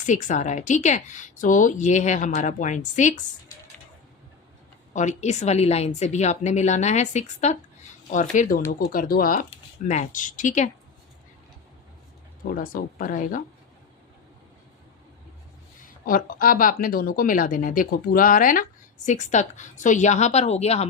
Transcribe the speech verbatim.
Six आ रहा है, ठीक है। सो ये है हमारा पॉइंट सिक्स और इस वाली लाइन से भी आपने मिलाना है सिक्स तक और फिर दोनों को कर दो आप मैच, ठीक है। थोड़ा सा ऊपर आएगा और अब आपने दोनों को मिला देना है। देखो पूरा आ रहा है ना सिक्स तक। सो यहाँ पर हो गया हमारा